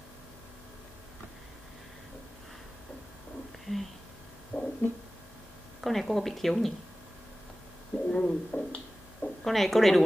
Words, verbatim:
Okay. Câu này cô có bị thiếu nhỉ? Câu này câu đầy đủ